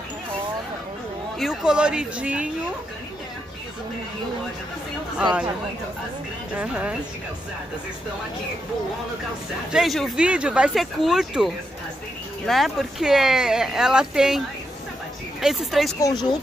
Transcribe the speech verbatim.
E o coloridinho. Olha. Uhum. Gente, o vídeo vai ser curto, né? Porque ela tem esses três conjuntos.